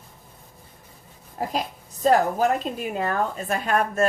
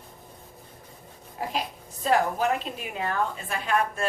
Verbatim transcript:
Okay, so what I can do now is I have the